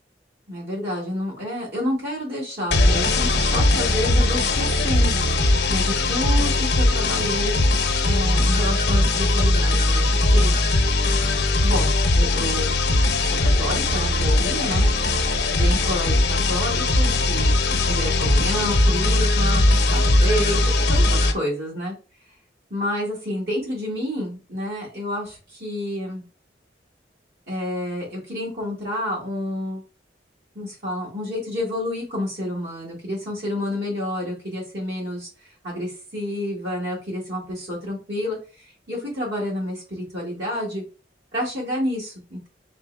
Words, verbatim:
É verdade, eu não é, eu não quero deixar, né, eu sinto só que às vezes eu vou esquecendo, né, de tudo que eu trabalhei, eh, em relação à espiritualidade, né, porque, bom, eu eu sou católica, na teoria, né, estudei em colégio católico, fiz primeira comunhão, crisma, casei, todas essas coisas, né. Mas, assim, dentro de mim, né, eu acho que, eh, eu queria encontrar um como se fala? Um jeito de evoluir como ser humano. Eu queria ser um ser humano melhor, eu queria ser menos agressiva, né, eu queria ser uma pessoa tranquila. E eu fui trabalhando a minha espiritualidade pra chegar nisso,